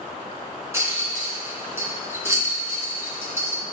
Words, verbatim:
(no speech)